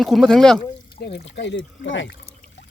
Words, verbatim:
คุณมาถึงแล้วใกล้เลยใกล้